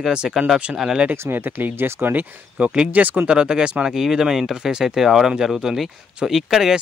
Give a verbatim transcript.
ఇక్కడ second option analytics మీద అయితే క్లిక్ చేసుకోండి. సో క్లిక్ చేసుకున్న తర్వాత గైస్ మనకి ఈ విధమైన ఇంటర్ఫేస్ అయితే రావడం జరుగుతుంది. సో ఇక్కడ గైస్